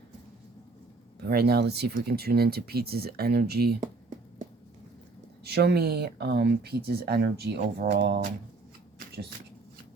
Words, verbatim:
But right now, let's see if we can tune into Pizza's energy. Show me um, Pizza's energy overall. Just